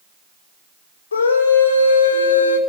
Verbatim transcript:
(no speech)